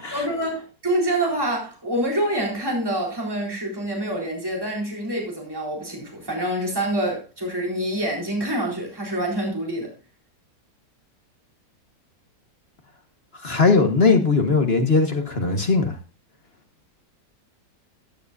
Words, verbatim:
然后他们中间的话，我们肉眼看到他们是中间没有连接，但至于内部怎么样，我不清楚。反正这三个就是你眼睛看上去它是完全独立的。还有内部有没有连接的这个可能性啊？